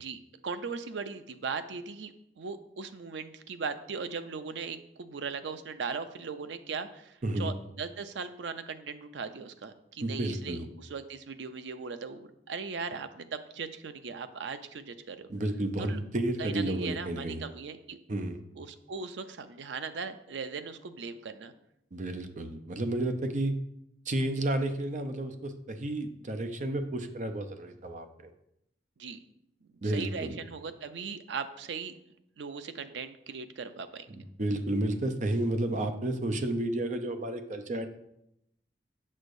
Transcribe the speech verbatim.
जी, controversy बड़ी थी। बात ये थी कि वो उस मूवमेंट की बात थी और जब लोगों ने एक को बुरा लगा उसने डाला और फिर लोगों ने क्या हुँ, चौ हुँ। दस दस साल पुराना कंटेंट उठा दिया उसका कि नहीं इसने बिल्कुल, उस वक़्त इस वीडियो में ये बोला था, वो बोला अरे यार आपने तब जज क्यों नहीं किया? आप आज क्यों जज कर रहे हो? बिल्कुल, तो बहुत ल देर कर कहीं दी न कहीं लोगों ये है ने ना कहीं न हमारी कहीं। कमी है कि हुँ, उसको उस वक़्त समझाना था रेदर देन उसको ब्लेम करना। बिल्कुल, मतलब मुझे लगता है कि चेंज लाने के लिए ना मतलब उसको सही डायरेक्शन में पुश करना बहुत ज़रूरी था वहाँ पे। जी, सही बिल्कुल, डायरेक्शन होगा तभी आप सही लोगों से कंटेंट क्रिएट करवा पाएँगे। बिल्कुल, मिलता है सही में मतलब आपने सोशल मीडिया का जो हमारे कल्चर